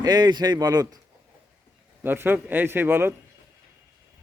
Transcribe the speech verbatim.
এই সেই বলদ দর্শক, এই সেই বলদ।